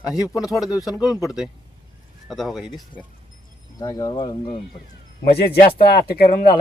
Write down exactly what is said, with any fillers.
आणि ही पण थोड्या दिवसांनी गळून पडते. आता हो का ही दिसते का जागेवर वाळून गळून पडते म्हणजे जास्त अतिक्रमण झालं.